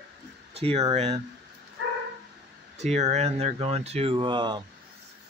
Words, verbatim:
T R N. T R N, they're going to uh,